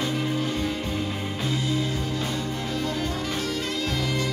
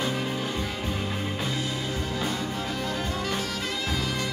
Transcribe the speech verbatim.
(no speech)